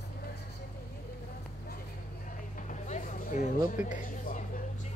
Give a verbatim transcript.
Hier loop ik.